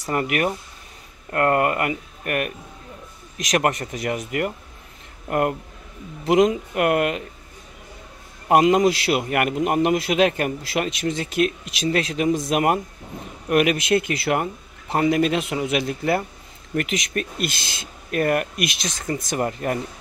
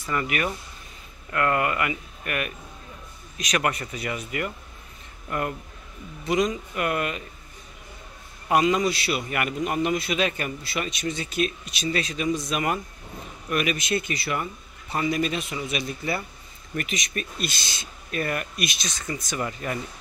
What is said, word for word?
Sana diyor e, e, işe başlatacağız diyor. E, bunun e, anlamı şu, yani bunun anlamı şu derken şu an içimizdeki içinde yaşadığımız zaman öyle bir şey ki şu an pandemiden sonra özellikle müthiş bir iş e, işçi sıkıntısı var. Yani